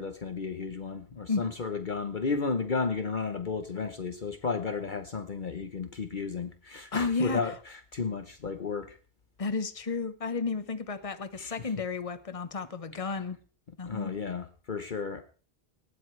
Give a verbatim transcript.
That's going to be a huge one, or some sort of a gun. But even with the gun, you're going to run out of bullets eventually. So it's probably better to have something that you can keep using oh, yeah. without too much like work. That is true. I didn't even think about that, like a secondary weapon on top of a gun. Uh-huh. Oh yeah, for sure.